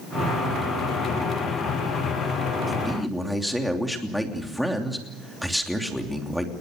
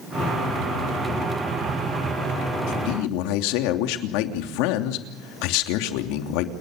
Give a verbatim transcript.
Indeed, when I say I wish we might be friends, I scarcely mean quite